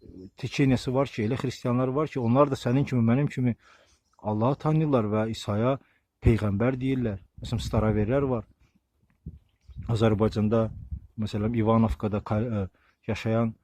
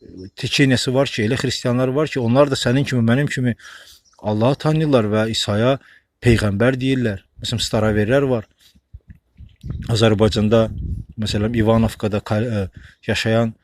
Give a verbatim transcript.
teçeniyası var ki, elə xristianlar var ki, onlar da sənin kimi, mənim kimi Allah'ı tanıyırlar və İsa'ya peyğəmbər deyirlər. Məsələn, staroverlər var. Azərbaycanda, məsələn, İvanovkada yaşayan